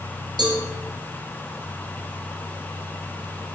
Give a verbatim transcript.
(no speech)